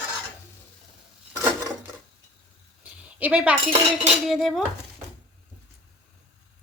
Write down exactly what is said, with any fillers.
এবার বাকিগুলো এখানে দিয়ে দেবো।